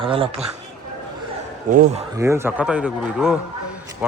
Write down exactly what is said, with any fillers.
ಆಗಲ್ಲಪ್ಪ. ಓ ಏನು ಸಖತ್ತಾಗಿದೆ ಗುರು ಇದು.